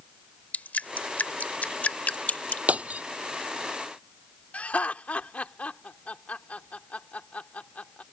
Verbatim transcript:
(no speech)